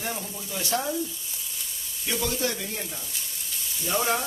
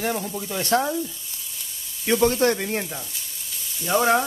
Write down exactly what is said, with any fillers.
Le damos un poquito de sal y un poquito de pimienta. Y ahora